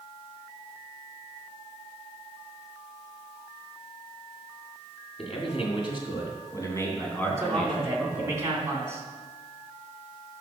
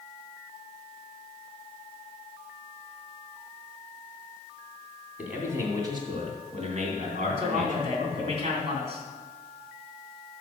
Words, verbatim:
Everything which is good, whether made by art It's a or wrong nature. with it. The Okay. mechanical arts.